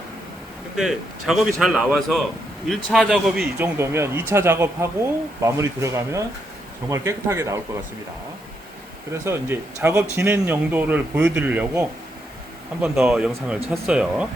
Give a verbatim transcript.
근데 작업이 잘 나와서 일 차 작업이 이 정도면 이 차 작업하고 마무리 들어가면 정말 깨끗하게 나올 것 같습니다. 그래서 이제 작업 진행 용도를 보여드리려고 한 번 더 영상을 쳤어요.